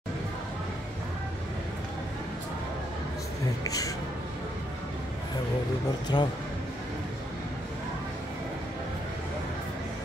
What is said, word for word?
Значи, evo dobr trav.